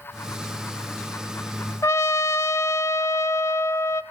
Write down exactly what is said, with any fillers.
(no speech)